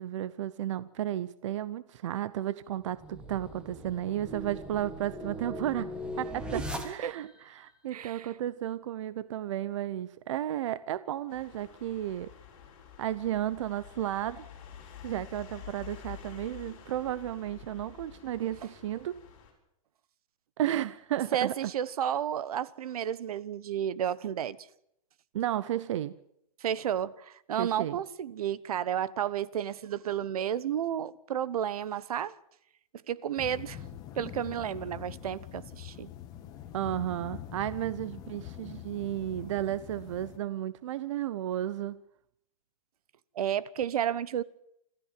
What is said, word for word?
Eu virei e falei assim, não, peraí, isso daí é muito chato, eu vou te contar tudo que tava acontecendo aí, você pode pular pra próxima temporada. Então aconteceu comigo também, mas é, é bom, né, já que adianta o nosso lado, já que é uma temporada chata mesmo, provavelmente eu não continuaria assistindo. Você assistiu só as primeiras mesmo de The Walking Dead? Não, fechei. Fechou. Eu fechei. Não consegui, cara. Eu talvez tenha sido pelo mesmo problema, sabe? Eu fiquei com medo, pelo que eu me lembro, né? Faz tempo que eu assisti. Aham. Uhum. Ai, mas os bichos de The Last of Us dão muito mais nervoso. É, porque geralmente o